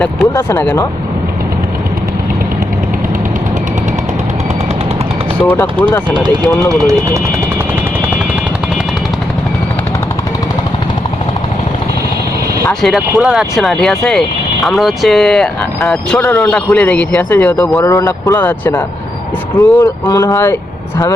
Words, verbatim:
এটা খুলতেছে না কেন? তো ওটা খুলতেছে না, দেখি অন্যগুলো দেখি। আর সেটা খোলা যাচ্ছে না, ঠিক আছে। আমরা হচ্ছে ছোট ড্রোনটা খুলে দেখি, ঠিক আছে, যেহেতু বড় ড্রোনটা খোলা যাচ্ছে না। স্ক্রু মনে হয়